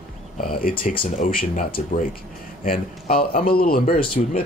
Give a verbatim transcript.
uh, it takes an ocean not to break. And I'll, I'm a little embarrassed to admit